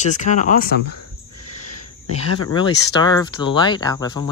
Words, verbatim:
which is kind of awesome. They haven't really starved the light out of them.